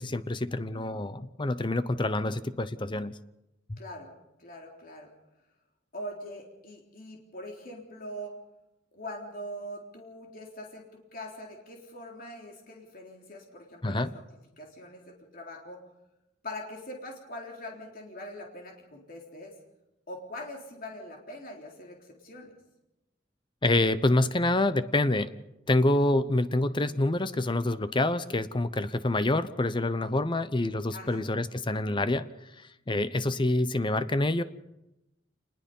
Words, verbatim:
siempre sí termino, bueno, termino controlando ese tipo de situaciones. Claro, claro, claro. Oye, y y, por ejemplo, cuando tú ya estás en tu casa, ¿de qué forma es que diferencias, por ejemplo, las Ajá. notificaciones de tu trabajo para que sepas cuáles realmente ni vale la pena que contestes o cuáles sí valen la pena y hacer excepciones? Eh, pues, más que nada depende. Tengo me tengo tres números que son los desbloqueados, que es como que el jefe mayor, por decirlo de alguna forma, y los dos Ajá. supervisores que están en el área. Eh, eso sí, si me marcan ellos